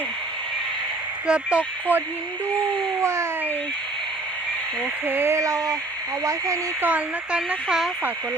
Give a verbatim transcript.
เกือบตกโขดหินด้วยโอเคเราเอาไว้แค่นี้ก่อนแล้วกันนะคะฝากกด